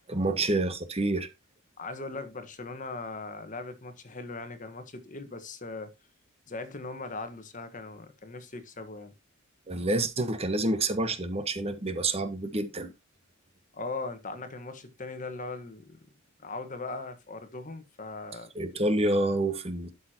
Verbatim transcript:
كان ماتش خطير. عايز اقول لك برشلونة لعبت ماتش حلو يعني، كان ماتش تقيل، بس آه، زعلت ان هم تعادلوا الصراحة، كانوا كان نفسي يكسبوا يعني. لازم كان لازم يكسبوا عشان الماتش هناك بيبقى صعب جدا. اه انت عندك الماتش التاني ده اللي هو العودة بقى في ارضهم ف في ايطاليا وفي